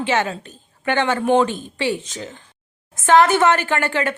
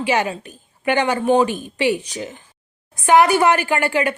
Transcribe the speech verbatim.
Guarantee. பிரதமர் மோடி பேச்சு. சாதிவாரி கணக்கெடுப்பு